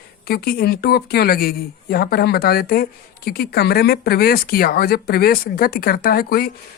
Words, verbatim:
क्योंकि इंटू अब क्यों लगेगी यहाँ पर हम बता देते हैं, क्योंकि कमरे में प्रवेश किया, और जब प्रवेश गति करता है कोई